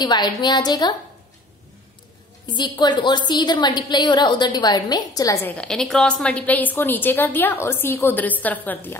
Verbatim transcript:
Divide में आ जाएगा is equal to, और सी इधर मल्टीप्लाई हो रहा है उधर डिवाइड में चला जाएगा, यानी क्रॉस मल्टीप्लाई इसको नीचे कर दिया और सी को उधर इस तरफ कर दिया।